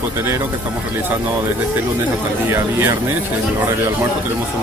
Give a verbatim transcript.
hotelero que estamos realizando desde este lunes hasta el día viernes. En el horario de almuerzo tenemos un